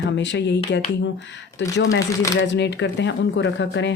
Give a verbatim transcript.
हमेशा यही कहती हूँ। तो जो मैसेजेस रेजोनेट करते हैं उनको रखा करें।